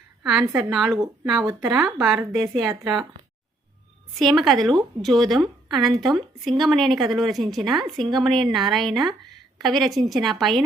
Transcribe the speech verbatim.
Answer నాలుగు, నా ఉత్తర భారతదేశ యాత్ర. సీమ కథలు జోదం, అనంతం, సింగమనేని కథలు రచించిన సింగమనేని నారాయణ, కవి రచించిన పయనం